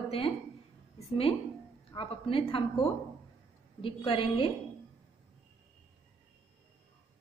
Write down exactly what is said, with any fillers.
होते हैं। इसमें आप अपने थंब को डिप करेंगे